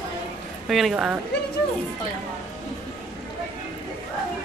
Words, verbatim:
We're gonna go out.